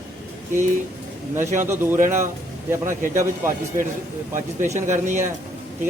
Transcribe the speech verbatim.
ਕਿ ਨਸ਼ਿਆਂ ਤੋਂ ਦੂਰ ਰਹਿਣਾ ਤੇ ਆਪਣਾ ਖੇਡਾਂ ਵਿੱਚ ਪਾਰਟਿਸਿਪੇਟ ਪਾਰਟਿਸਿਪੇਸ਼ਨ ਕਰਨੀ ਹੈ।